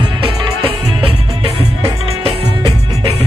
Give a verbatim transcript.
(no speech)